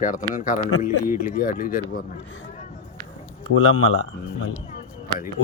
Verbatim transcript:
పెడుతున్నాను కరెంట్ బిల్లుకి వీటికి వాటికి జరిగిపోతున్నాయి పూలమ్మల మళ్ళీ పది